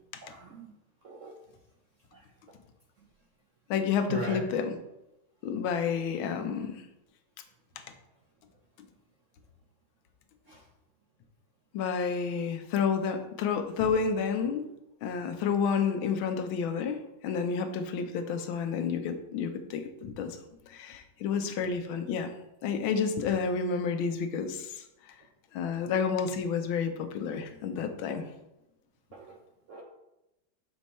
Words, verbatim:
Like you have to flip Right. them by um, by throw them throw, throwing them uh, throw one in front of the other, and then you have to flip the tassel, and then you get you could take the tassel. It was fairly fun. Yeah, I I just uh, remember this because uh, Dragon Ball Z was very popular at that time.